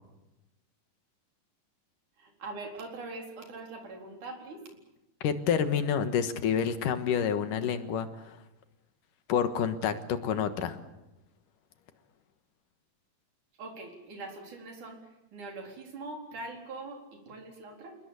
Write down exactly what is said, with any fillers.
A ver, otra vez, otra vez la pregunta, please. ¿Qué término describe el cambio de una lengua por contacto con otra? Ok, y las opciones son neologismo, calco, ¿y cuál es la otra?